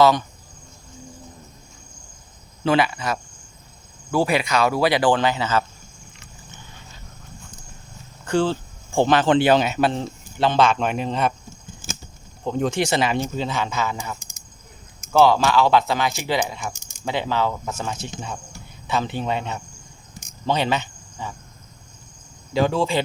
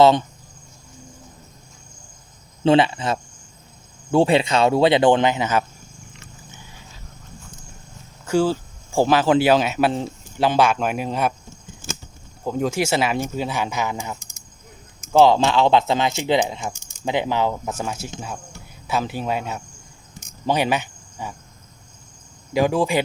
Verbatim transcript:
องนู่นนะครับดูเพจข่าวดูว่าจะโดนไหมนะครับคือผมมาคนเดียวไงมันลำบากหน่อยนึงครับผมอยู่ที่สนามยิงปืนทหารพรานนะครับก็มาเอาบัตรสมาชิกด้วยแหละนะครับไม่ได้มาเอาบัตรสมาชิกนะครับทำทิ้งไว้นะครับมองเห็นไหมนะครับเดี๋ยวดูเพจ